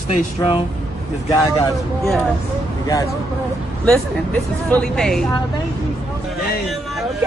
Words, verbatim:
Stay strong. This guy got you. Yes. He got you. Listen, this is fully paid. Thank you so much. Okay.